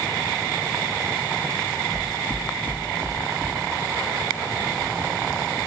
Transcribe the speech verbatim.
(no speech)